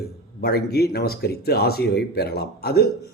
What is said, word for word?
வழங்கி நமஸ்கரித்து ஆசீர்வை பெறலாம். அது